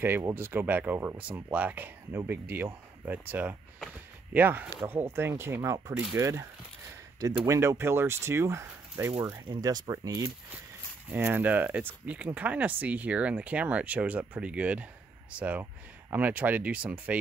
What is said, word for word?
Okay, we'll just go back over it with some black. No big deal. But uh, yeah, the whole thing came out pretty good. Did the window pillars too. They were in desperate need. And uh, it's you can kind of see here in the camera it shows up pretty good. So I'm going to try to do some fade